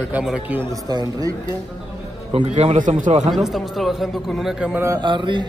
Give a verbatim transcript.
La cámara aquí donde está Enrique. ¿Con qué cámara estamos trabajando? Estamos trabajando con una cámara Arri